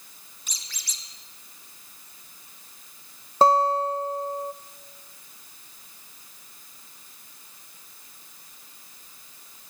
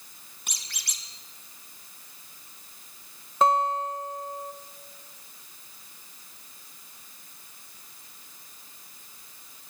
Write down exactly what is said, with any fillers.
(no speech)